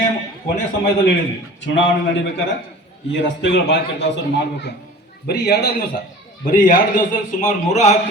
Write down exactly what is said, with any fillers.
ಕೊನೆ ಸಮಯದಲ್ಲಿ ಹೇಳಿದ್ವಿ ಚುನಾವಣೆ ನಡಿಬೇಕಾರೆ ಈ ರಸ್ತೆಗಳು ಭಾಳ ಕೆಟ್ಟ ಸರ್ ಮಾಡ್ಬೇಕಂತ. ಬರೀ ಎರಡು ದಿವಸ ಬರೀ ಎರಡು ದಿವಸದಲ್ಲಿ ಸುಮಾರು ನೂರ ಹತ್ತು